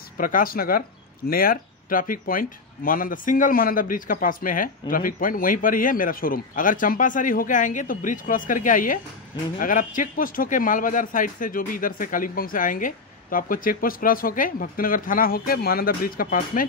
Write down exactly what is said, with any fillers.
Prakash Nagar near traffic point मानंदा, single मानंदा bridge का पास में है ट्रैफिक पॉइंट, वहीं पर ही है मेरा शोरूम। अगर चंपासरी होके आएंगे तो ब्रिज क्रॉस करके आइए। अगर आप चेक पोस्ट होके माल बाजार साइड से जो भी इधर से कालिम्पोंग से आएंगे तो आपको चेक पोस्ट क्रॉस होके भक्तिनगर थाना होके मानंदा ब्रिज का पास में